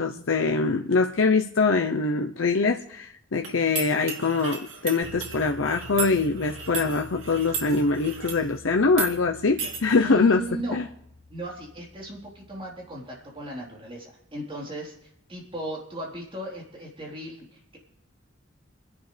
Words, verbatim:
de los que he visto en reels, de que hay como te metes por abajo y ves por abajo todos los animalitos del océano, algo así. No sé. No, no así. Este es un poquito más de contacto con la naturaleza. Entonces, tipo, tú has visto este, este reel